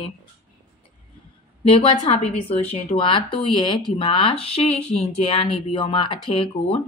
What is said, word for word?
လေကွက်ချပြီးပြီဆိုရှင်တို့ကသူ့ရဲ့ဒီမှာရှေ့ရင်ကျဲကနေပြီးတော့မှအထဲကို